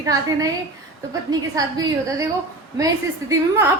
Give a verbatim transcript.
खाते नहीं तो पत्नी के साथ भी यही होता है। देखो मैं इस स्थिति में